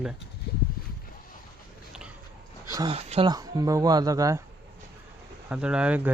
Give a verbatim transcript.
चला बघू आता काय, आता डायरेक्ट